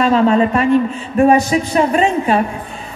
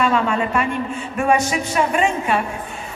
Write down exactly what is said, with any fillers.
Ale pani była szybsza w rękach.